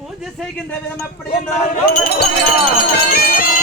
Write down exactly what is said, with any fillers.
பூஜை செய்கின்ற விதம் அப்படி என்றால்